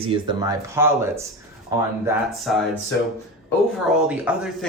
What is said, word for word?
as the my pilots on that side. So overall, the other thing